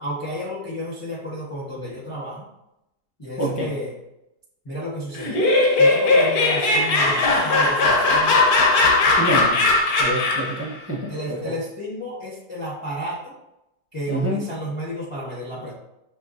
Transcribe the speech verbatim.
Aunque hay algo que yo no estoy de acuerdo con donde yo trabajo, y es ¿Por qué? que, mira lo que sucede. Yo tengo que venir así, Bien. El, el estigmo es el aparato que Ujú. utilizan los médicos para medir la presión.